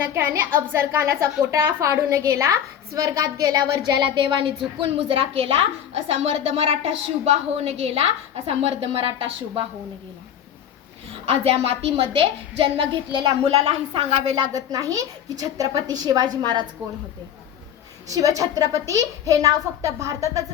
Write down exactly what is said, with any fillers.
त्याने अफजलखानाचा पोटळा फाडून गेला, स्वर्गात गेल्यावर ज्याला देवानी झुकून मुजरा केला, असा मर्द मराठा शुभा होऊन गेला, असा मर्द मराठा शुभा होऊन गेला. आज या मातीमध्ये जन्म घेतलेल्या मुलालाही सांगावे लागत नाही की छत्रपती शिवाजी महाराज कोण होते. शिवछत्रपती हे नाव फक्त भारतातच